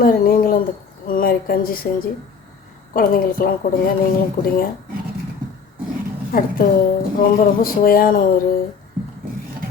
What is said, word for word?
இது மாதிரி நீங்களும் இந்த மாதிரி கஞ்சி செஞ்சு குழந்தைங்களுக்கெல்லாம் கொடுங்க, நீங்களும் குடிங்க. அடுத்து ரொம்ப ரொம்ப சுவையான ஒரு